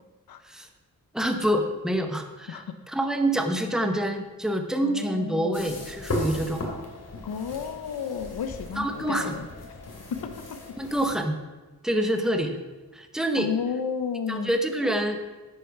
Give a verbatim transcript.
啊，不，没有，他们讲的是战争，就争权夺位，是属于这种。哦，我喜欢他们够狠，他们够狠，这个是特点。就是你，你感哦，觉这个人